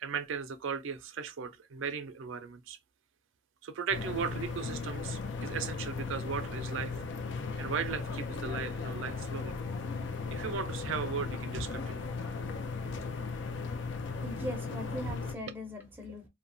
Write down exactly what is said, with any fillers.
and maintains the quality of freshwater and marine environments. So protecting water ecosystems is essential because water is life, and wildlife keeps the life, you know, life flowing. If you want to have a word, you can just continue. Yes, what you have said is absolute